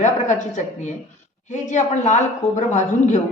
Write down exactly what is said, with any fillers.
वेगळ्या प्रकारची चटणी आहे। हे जे आपण लाल खोबरं भाजून घेऊ